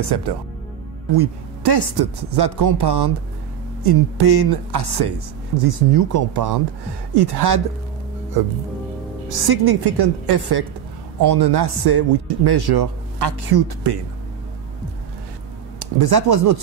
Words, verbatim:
receptor. We tested that compound in pain assays. This new compound, it had a significant effect on an assay which measures acute pain. But that was not